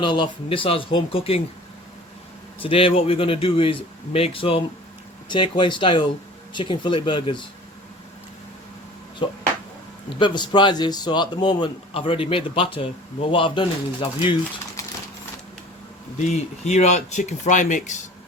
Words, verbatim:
Of Nissa's home cooking. Today what we're going to do is make some takeaway style chicken fillet burgers. So it's a bit of a surprise is, so at the moment I've already made the batter, but what I've done is, is I've used the Hira chicken fry mix